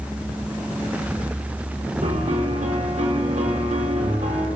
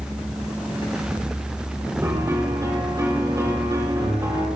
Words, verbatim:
(no speech)